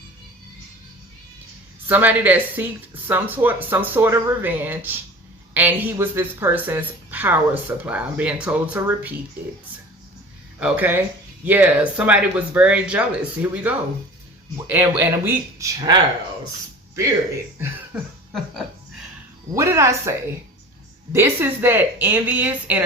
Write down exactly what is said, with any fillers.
Somebody that seeked some sort, some sort of revenge, and he was this person's power supply. I'm being told to repeat it. Okay? Yeah, somebody was very jealous. Here we go. And, and we, child, spirit. What did I say? This is that envious and